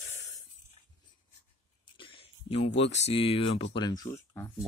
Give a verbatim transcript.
Et on voit que c'est à peu près la même chose. Hein. Bon.